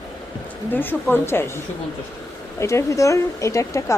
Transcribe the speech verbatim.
দুশো পঞ্চাশ দুশো পঞ্চাশ। এটার ভিতর এটা একটা